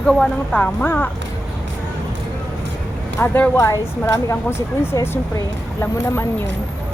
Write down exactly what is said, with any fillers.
gawa ng tama. Otherwise, marami kang consequences. Siyempre, alam mo naman yun.